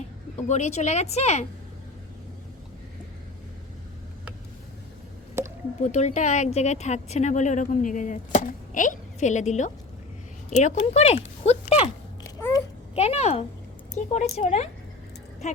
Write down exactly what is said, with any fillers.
গড়িয়ে চলে গেছে। বোতলটা এক জায়গায় থাকছে না বলে ওরকম লেগে যাচ্ছে। এই ফেলে দিল এরকম করে। হুত্তা কেন, কি করেছে ওরা?